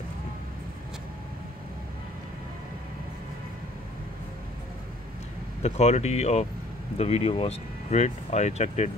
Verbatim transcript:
The quality of the video was great. I checked it